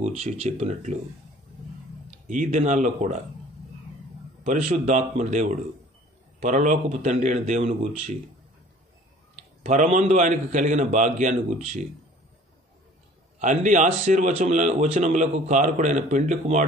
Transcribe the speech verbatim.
గూర్చి చెప్పినట్లు ఈ దినాల్లో కూడా పరిశుద్ధాత్మ దేవుడు పరలోకపు తండ్రి అయిన దేవుని గూర్చి, పరమందు ఆయనకు కలిగిన భాగ్యాన్ని గూర్చి, అన్ని ఆశీర్వచముల వచనములకు కారకుడైన పెండ్లి కుమారుడు